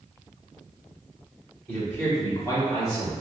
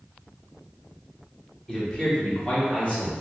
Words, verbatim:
It appeared to be quite icy.